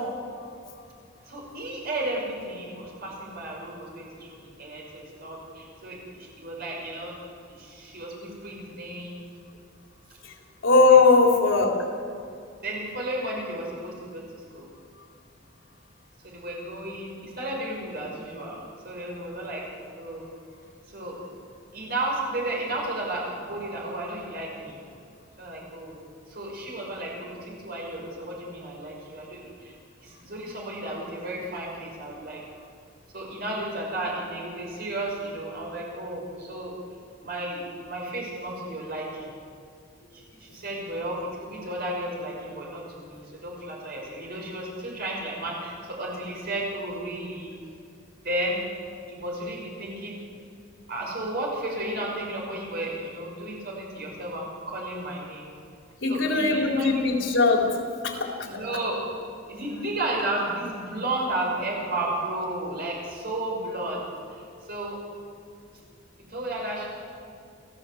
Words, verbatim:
So he heard everything. He was passing by when he was going to through the eggs and stuff. So he was like, you know, she was whispering his name. Oh fuck. Then the following morning they were supposed to go to school. So they were going, he started doing things as usual. So they were not like, oh. So he now, they, he now told her that, oh, that, oh, I know you like me. So like, oh. So she was not like, oh, take two ideas. So what do you mean I like you? I don't, it's only somebody that with a very fine face I would like. So he now looked at that and they, they serious, you know, I was like, oh, so my my face is not to your liking. She, she said, well, it could be to other girls like you, but not to me, so don't flatter yourself. You know, she was still trying to like man. So until he said, oh, really? Then he was really thinking, uh, so what face were you now thinking of when you were, you know, doing something to yourself and calling my name? He so couldn't even keep it short. No, the nigga is as blonde as ever, bro. Like so blonde. So he told her that